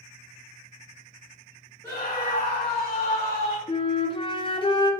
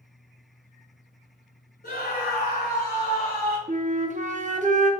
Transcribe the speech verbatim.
(no speech)